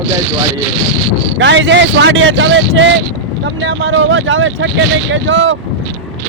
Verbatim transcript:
Guys વાડીએ guys એ વાડીએ જાવે છે. તમને અમારો અવાજ આવે છે કે નહીં કહેજો.